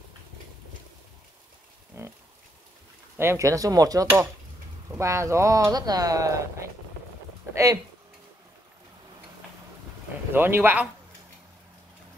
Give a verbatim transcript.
Đây em chuyển sang số một cho nó to. Số ba gió rất là rất êm, gió như bão.